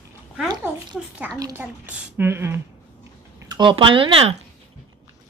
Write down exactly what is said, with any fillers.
Parang may sasandagts. Mm-mm. O, paano na?